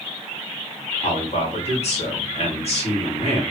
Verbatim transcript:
Ali Baba did so, and seeing a man